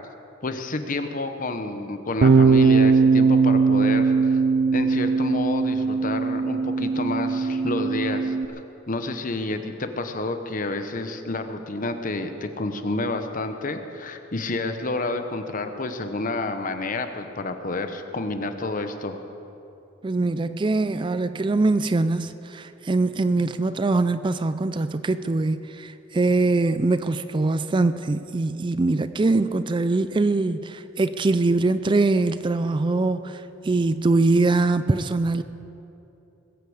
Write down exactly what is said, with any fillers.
pues ese tiempo con, con la familia, ese tiempo para poder, en cierto modo, disfrutar un poquito más los días. No sé si a ti te ha pasado que a veces la rutina te, te consume bastante y si has logrado encontrar pues alguna manera pues para poder combinar todo esto. Pues mira que ahora que lo mencionas, en, en mi último trabajo, en el pasado contrato que tuve, eh, me costó bastante. Y, y mira que encontrar el, el equilibrio entre el trabajo y tu vida personal